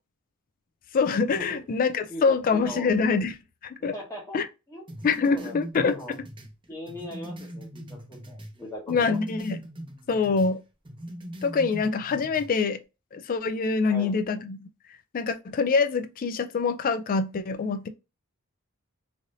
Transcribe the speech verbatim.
そう、なんかいうそうかもしれ感じの。ないです。そうなんですね。でも、気になりますよね、実はそうか出たこまあと。ね、そう。特になんか初めてそういうのはい。に出たから、なんかとりあえず T シャツも買うかって思って